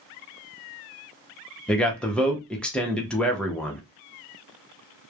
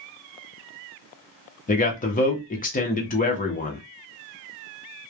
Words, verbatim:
They got the vote extended to everyone.